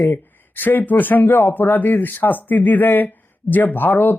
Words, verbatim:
সেই প্রসঙ্গে অপরাধীর শাস্তি দিতে যে ভারত